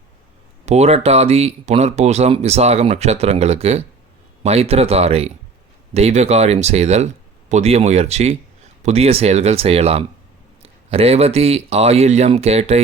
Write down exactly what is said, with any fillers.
பூரட்டாதி புனர்பூசம் விசாகம் நட்சத்திரங்களுக்கு மைத்திரதாரை. தெய்வ காரியம் செய்தல், புதிய முயற்சி, புதிய செயல்கள் செய்யலாம். ரேவதி, ஆயில்யம், கேட்டை